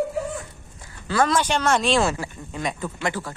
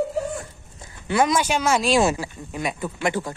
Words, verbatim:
मम्मा शम्मा नहीं हूँ मैं मैं ठुका